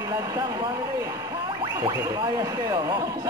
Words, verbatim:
Lansang family. Bias kayo.